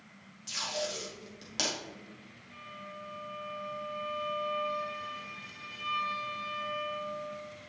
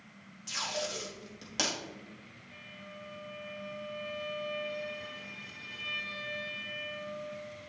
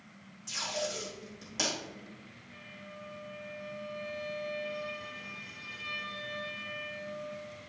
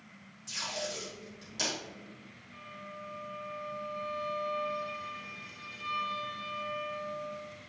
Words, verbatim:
(no speech)